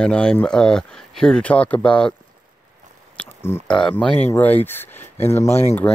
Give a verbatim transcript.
and I'm uh, here to talk about uh, mining rights and the mining grant.